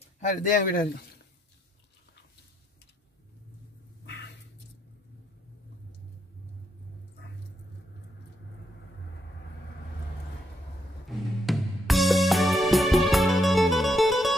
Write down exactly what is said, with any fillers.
Här är den vidare.